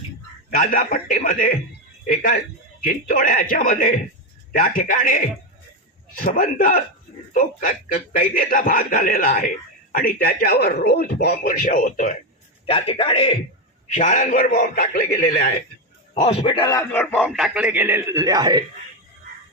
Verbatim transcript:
गाझापट्टीमध्ये एका चिंचोळ्या ह्याच्यामध्ये त्या ठिकाणी संबंध तो कैदेचा भाग झालेला आहे आणि त्याच्यावर रोज बॉम्बवर्षाव होतोय. त्या ठिकाणी शाळांवर बॉम्ब टाकले गेलेले आहेत, हॉस्पिटलांवर बॉम्ब टाकले गेलेले आहेत.